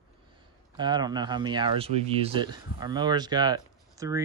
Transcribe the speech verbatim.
I don't know how many hours we've used it. Our mower's got three